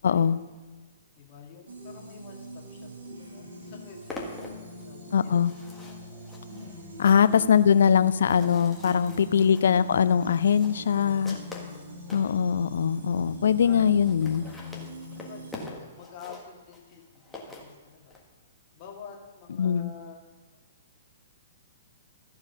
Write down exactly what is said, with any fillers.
Oo. 'Di ba, yung parang may one stop shop kumbaga, isang website lang sa Oo. Pilipinas. Ah, tas nandun na lang sa ano, parang pipili ka na kung anong ahensya. Oo, oo, oo, puwede nga Kumbaga yun 'no. kumbaga mag-aabot din din ang ano, bawat mga Hmm.